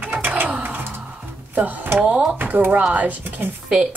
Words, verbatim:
The whole garage can fit